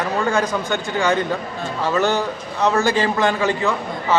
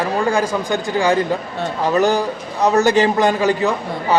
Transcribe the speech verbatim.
അനുമോളുടെ കാര്യം സംസാരിച്ചിട്ട് കാര്യമില്ല. അവള് അവളുടെ ഗെയിം പ്ലാൻ കളിക്കുക.